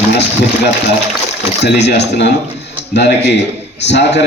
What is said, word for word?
మనస్ఫూర్తిగా తెలియజేస్తున్నాను. దానికి సహకరి